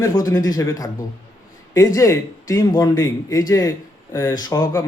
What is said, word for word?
প্রতিনিধি হিসেবে থাকবো। এই যে টিম বন্ডিং, এই যে সহকার